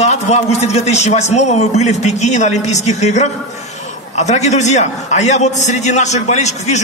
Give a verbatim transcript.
В августе две тысячи восьмого вы были в Пекине на Олимпийских играх. Дорогие друзья, а я вот среди наших болельщиков вижу